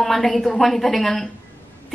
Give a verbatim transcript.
Memandangi tubuh wanita dengan